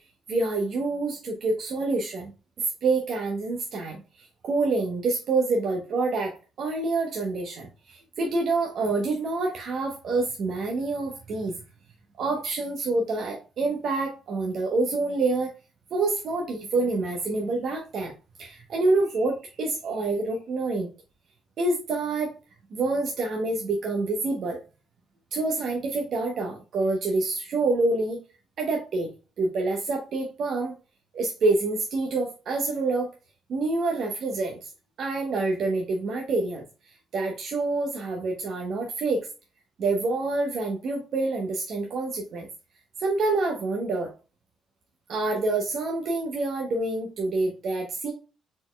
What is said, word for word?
We are used to quick solution, spray cans instant, cooling, disposable product, earlier generation. We did, not- uh, did not have as many of these options, so the impact on the ozone layer was not even imaginable back then. And you know what is ironic is that once damage become visible, through scientific data, culture is slowly adapted. People accepted palm sprays instead of acerolog, newer refrigerants, and alternative materials. That shows habits are not fixed. They evolve when people understand consequence. Sometimes I wonder, are there something we are doing today that seems